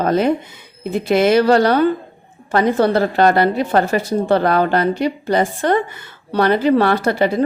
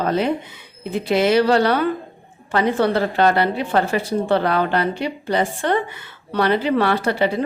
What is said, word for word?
కావాలి. ఇది కేవలం పని తొందరగా కావడానికి, పర్ఫెక్షన్తో రావడానికి, ప్లస్ మనకి మాస్టర్ కటింగ్